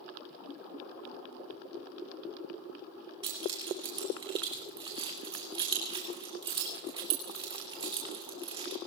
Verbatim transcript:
(no speech)